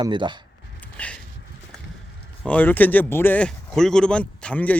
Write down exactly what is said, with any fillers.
합니다. 어, 이렇게 이제 물에 골고루만 담겨